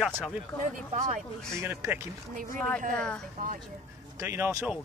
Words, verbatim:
Cat, have you? No, they bite. Are you going to pick him? And they really right hurt there. If they bite you. Don't you know at all?